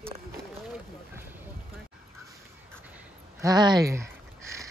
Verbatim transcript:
Hai.